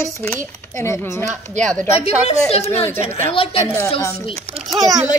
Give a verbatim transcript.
sweet and mm-hmm. it's not. Yeah, the dark chocolate is really good with that. I like that. And it's the, so um, sweet. Okay, if you like